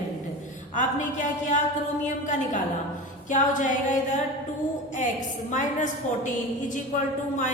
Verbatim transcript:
आपने क्या किया, क्रोमियम का निकाला, क्या हो जाएगा इधर to x minus fourteen is equal to